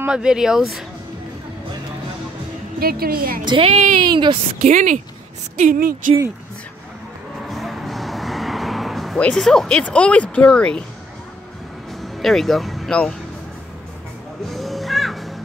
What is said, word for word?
My videos. They're three Dang, they're skinny, skinny jeans. Wait, is it so? It's always blurry. There we go. No.